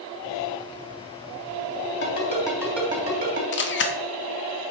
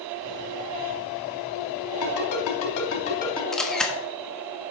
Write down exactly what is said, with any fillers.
(no speech)